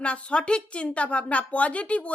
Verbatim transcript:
আপনার সঠিক চিন্তা ভাবনা, পজিটিভ